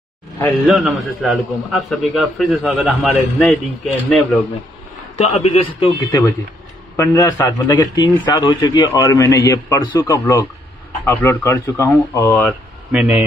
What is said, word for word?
Hello नमस्ते सलाम, आप सभी का फिर से स्वागत है हमारे नए दिन के नए ब्लॉग में। तो अभी देख सकते हो कितने बजे, पंद्रह सात मतलब कि तीन सात हो चुकी है और मैंने ये परसों का ब्लॉग अपलोड कर चुका हूँ और मैंने